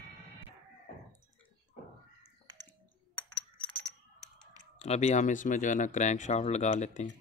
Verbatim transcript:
अभी हम इसमें जो है ना क्रैंक शाफ्ट लगा लेते हैं।